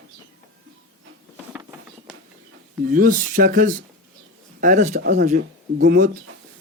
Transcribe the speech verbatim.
یُس شخص ایرسٹ آسان چھُ گوٚمُت